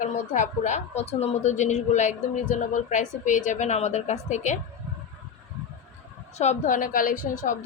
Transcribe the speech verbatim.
এর মধ্যে আপুরা পছন্দ মতো জিনিসগুলো একদম রিজনেবল প্রাইসে পেয়ে যাবেন আমাদের কাছ থেকে। সব ধরনের কালেকশন সব